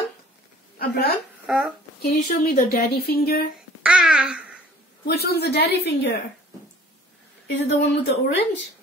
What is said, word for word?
Abraham? Huh? Can you show me the daddy finger? Ah! Which one's the daddy finger? Is it the one with the orange?